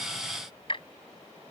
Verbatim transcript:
(no speech)